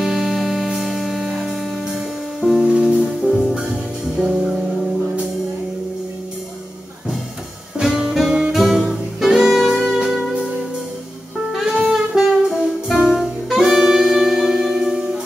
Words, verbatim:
(no speech)